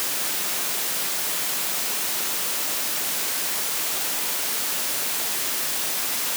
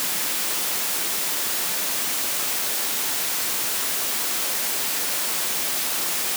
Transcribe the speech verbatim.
(no speech)